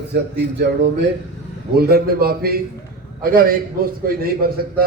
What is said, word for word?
तीन चरणों में मूलधन में माफी, अगर एक मुश्त कोई नहीं भर सकता